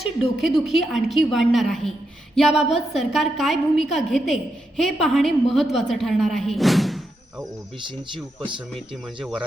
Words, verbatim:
डोकेदुखी आणखी वाढणार आहे। याबाबत सरकार काय भूमिका घेते हे पाहणे महत्त्वाचं ठरणार आहे। ओबीसींची उपसमिती म्हणजे